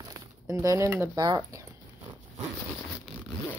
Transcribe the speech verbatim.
And then in the back,